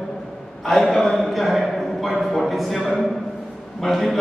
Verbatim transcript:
I का value क्या है two point four seven multiply